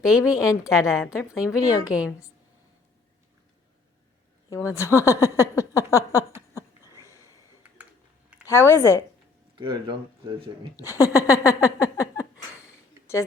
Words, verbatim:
Baby and Dada. They're playing video yeah. games. He wants one. How is it? Good. Don't judge me. Just